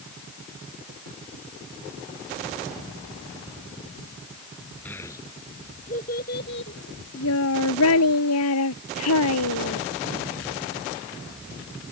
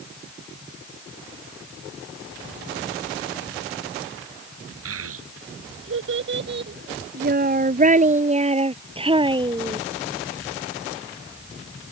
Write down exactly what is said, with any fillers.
You're running out of time.